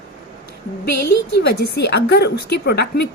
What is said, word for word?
बेली की वजह से अगर उसके प्रोडक्ट में